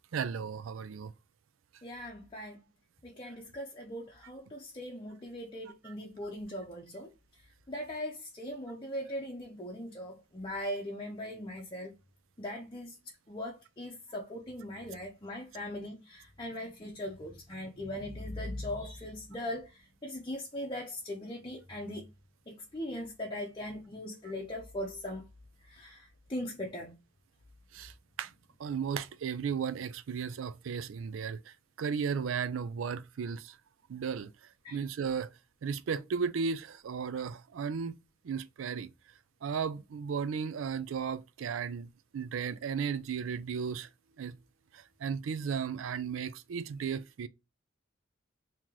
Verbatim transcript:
Hello, how are you? Yeah, I'm fine. We can discuss about how to stay motivated in the boring job also. That I stay motivated in the boring job by remembering myself that this work is supporting my life, my family, and my future goals. And even it is the job feels dull, it gives me that stability and the experience that I can use later for some things better. Almost everyone experiences a phase in their career when work feels dull, means uh, respectivities or uh, uninspiring. A burning uh, job can drain energy, reduce enthusiasm, and makes each day feel